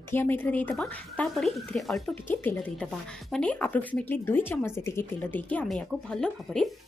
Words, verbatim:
कि आम एथिरे देइतबा तापरे एथिरे अल्प टिके तेल देइतबा माने अप्रोक्सीमेटली दुई चम्मच एतिके तेल देके आम याको भलो भाबरे